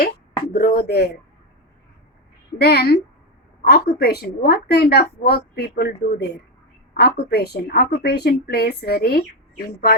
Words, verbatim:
grow there. Then occupation. What kind of work people do there? Occupation. Occupation plays very important